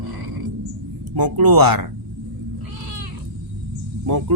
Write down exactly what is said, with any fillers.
Mau keluar. Mau keluar.